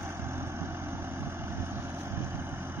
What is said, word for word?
(no speech)